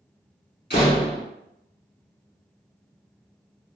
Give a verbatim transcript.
(no speech)